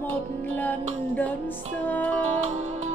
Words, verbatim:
một lần đơn sơ